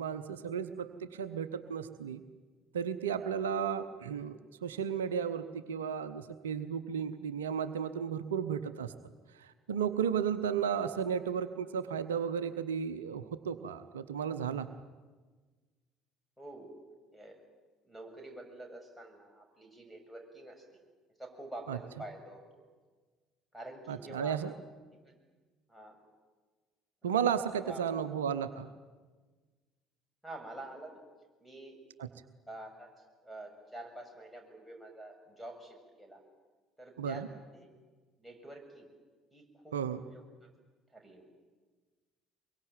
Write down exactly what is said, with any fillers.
माणसं सगळीच प्रत्यक्षात भेटत नसली, तरी ती आपल्याला सोशल मीडियावरती किंवा जसं फेसबुक, लिंक्डइन या माध्यमातून भरपूर भेटत असतात. तर नोकरी बदलताना असं नेटवर्किंगचा फायदा वगैरे कधी होतो का? किंवा तुम्हाला झाला? हो. अ, नोकरी बदलत असताना आपली जी नेटवर्किंग असते, त्याचा खूप आपल्याला अच्छा, फायदा होतो. कारण की अच्छा. आणि जेव्हा असं आपण एका हां, तुम्हाला असं काय जेव्हा त्याचा आपण अनुभव आला का? हां, मला आला ना. मी अच्छा. अ, आताच अ, चार पाच महिन्यापूर्वी माझा जॉब शिफ्ट केला. तर बरं. त्यामध्ये नेटवर्किंग ही खूप हं. उपयुक्त ठरली.